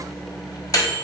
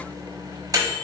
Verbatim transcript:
(no speech)